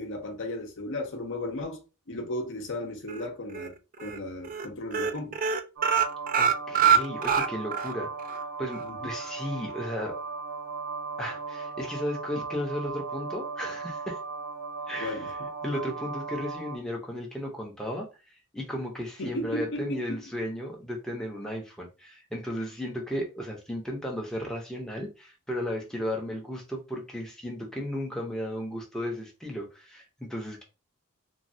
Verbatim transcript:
en la pantalla del celular, solo muevo el mouse y lo puedo utilizar en mi celular con la, con la control de la compu. Sí, oye, qué locura. Pues, pues sí, o sea... Ah, es que ¿sabes cuál que no es el otro punto? Bueno. El otro punto es que recibí un dinero con el que no contaba y como que siempre había tenido el sueño de tener un iPhone. Entonces siento que, o sea, estoy intentando ser racional, pero a la vez quiero darme el gusto porque siento que nunca me he dado un gusto de ese estilo. Entonces